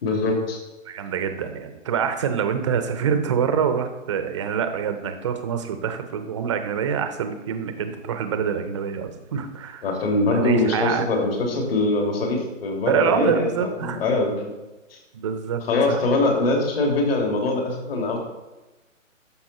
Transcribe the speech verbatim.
بالظبط. جامدة جدا يعني، تبقى أحسن لو أنت سافرت بره ورحت يعني. لا بجد، إنك تقعد في مصر وتدخل فلوس بعملة أجنبية أحسن بكتير من إنك أنت تروح البلد الأجنبية أصلا. عشان برضو وتعيش مش نفس حياة. مش نفس المصاريف فرق بره العملة ده يعني. بالظبط. ايوه. بالظبط. خلاص، طب انا انا لسه شايف فيديو عن الموضوع ده اساسا،